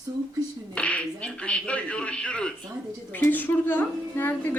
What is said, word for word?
Soğuk kış günleri özel. Görüşürüz. Sadece doğal. Pil şurada. Nerede?